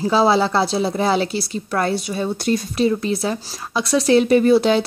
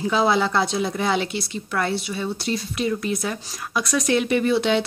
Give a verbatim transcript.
महंगा वाला काजल लग रहा है, हालांकि इसकी प्राइस जो है वो थ्री फिफ्टी रुपीज़ है। अक्सर सेल पे भी होता है